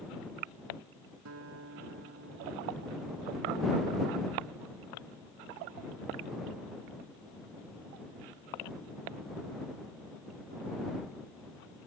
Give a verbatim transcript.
(no speech)